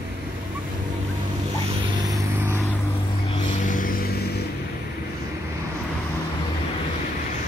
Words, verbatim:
(no speech)